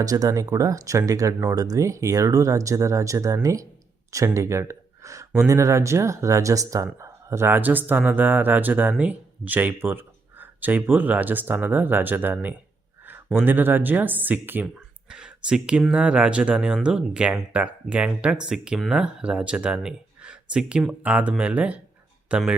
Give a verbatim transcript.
ರಾಜಧಾನಿ ಕೂಡ ಚಂಡೀಗಢ ನೋಡಿದ್ವಿ. ಎರಡು ರಾಜ್ಯದ ರಾಜಧಾನಿ ಚಂಡೀಗಢ. ಮುಂದಿನ ರಾಜ್ಯ ರಾಜಸ್ಥಾನ್. ರಾಜಸ್ಥಾನದ ರಾಜಧಾನಿ ಜೈಪುರ್. ಜೈಪುರ್ ರಾಜಸ್ಥಾನದ ರಾಜಧಾನಿ. ಮುಂದಿನ ರಾಜ್ಯ ಸಿಕ್ಕಿಂ. ಸಿಕ್ಕಿಂನ ರಾಜಧಾನಿ ಒಂದು ಗ್ಯಾಂಗ್ಟಾಕ್. ಗ್ಯಾಂಗ್ಟಾಕ್ ಸಿಕ್ಕಿಂನ ರಾಜಧಾನಿ. ಸಿಕ್ಕಿಂ ಆದಮೇಲೆ ತಮಿಳ್